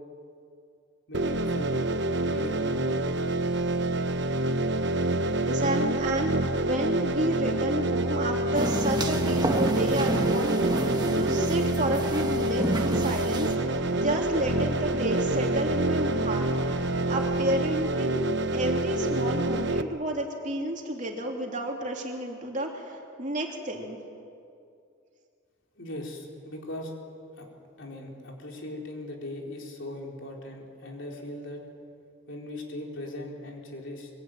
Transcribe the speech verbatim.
Sam, and when we return home after such a peaceful day, I want to sit for a few minutes in silence, just letting the day settle in my heart. Apparenting every small moment was experienced together without rushing into the next thing. Yes, because ap- I mean, appreciating the day is so important, and I feel that when we stay present and cherish